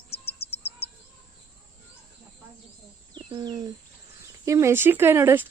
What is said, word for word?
ಈ ಮೆಣಸಿನ್ಕಾಯಿ ನೋಡಿ